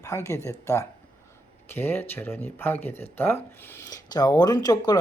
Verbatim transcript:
파괴됐다. 이렇게 절연이 파괴됐다. 자, 오른쪽 걸